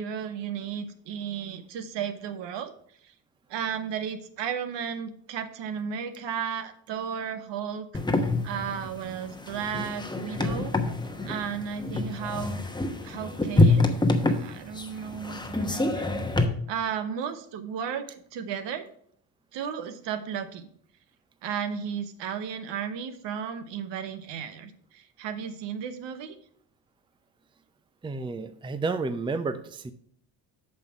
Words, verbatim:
you need in, to save the world. Um, that it's Iron Man, Captain America, Thor, Hulk, uh, what else? Black Widow, and I think how how Kate, I don't know. See? Uh, must work together to stop Loki and his alien army from invading Earth. Have you seen this movie? Uh, I don't remember to see